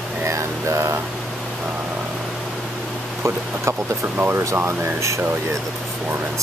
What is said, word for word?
and uh, uh, put a couple different motors on there and show you the performance.